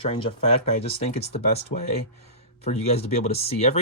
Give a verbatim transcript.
strange effect. I just think it's the best way for you guys to be able to see everything.